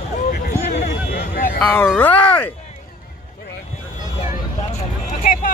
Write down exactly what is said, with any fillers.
All right. Okay, Paul.